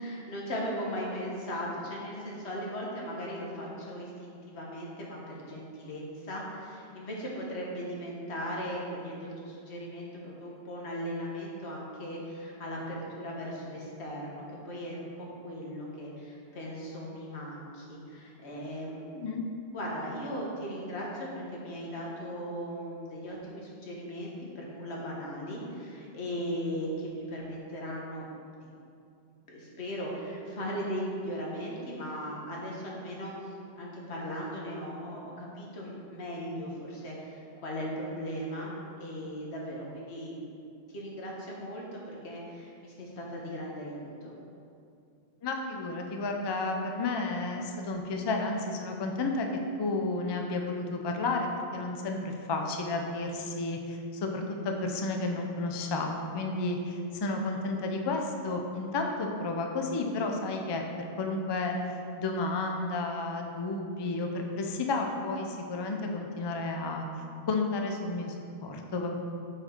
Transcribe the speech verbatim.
Non ci avevo mai pensato, cioè nel senso alle volte magari lo faccio istintivamente, ma per gentilezza, invece potrebbe diventare, cogliendo il tuo suggerimento, proprio un po' un allenamento anche all'apertura verso l'esterno, che poi è un po' quello che penso mi manchi. Ehm, Mh-mh. Guarda, io ti ringrazio perché mi hai dato degli ottimi suggerimenti, per nulla banali, e che mi permetteranno di P spero fare dei miglioramenti, ma adesso almeno anche parlandone ho ho ho capito m meglio forse qual è il problema e davvero quindi ti ringrazio molto perché mi sei stata di grande aiuto. Ma figurati, guarda, per me è stato un piacere, anzi sono contenta che tu ne abbia voluto parlare perché non sempre è facile aprirsi, soprattutto a persone che non conosciamo. Quindi sono contenta di questo. Intanto prova così, però sai che per qualunque domanda, dubbi o perplessità puoi sicuramente continuare a contare sul mio supporto. Va